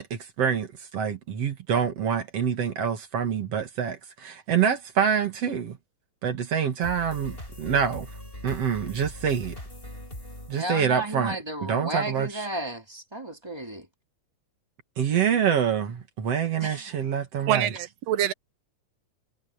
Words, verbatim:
experience. Like, you don't want anything else from me but sex. And that's fine too. But at the same time, no. Mm-mm. Just say it. Just Hell say it up front. Like don't talk about his ass. That was crazy. Yeah. Wagging that shit left and right.